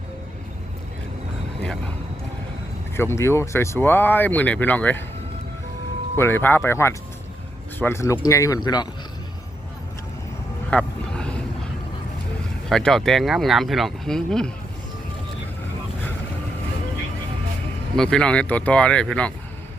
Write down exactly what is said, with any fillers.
เนี่ยชมวิวสวยๆมือเนี่ยพี่น้องเลยเพื่อเลยพาไปฮอดสวนสนุกไงเหมือนพี่น้องครับข้าเจ้าแต่งงามงามพี่น้องเมืองพี่น้องเนี่ยตัวต่อเลยพี่น้อง